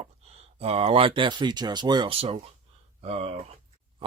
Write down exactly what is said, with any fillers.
Uh, I like that feature as well. So uh,